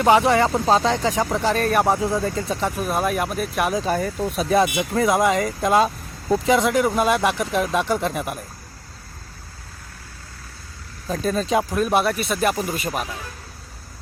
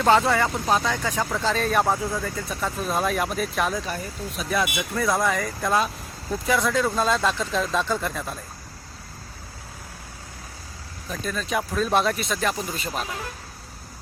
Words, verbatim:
बाजू आहे आपण पाहताय कशा प्रकारे या बाजूचा देखील चक्काचूर झाला। यामध्ये चालक आहे तो सध्या जखमी झाला आहे, त्याला उपचारासाठी रुग्णालयात दाखल दाखल करण्यात आले। कंटेनरच्या पुढील भागाची सध्या आपण दृश्य पाहताय।